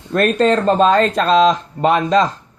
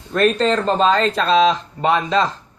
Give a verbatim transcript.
Waiter, babae, tsaka banda.